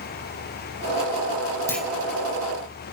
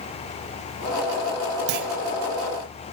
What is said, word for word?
(no speech)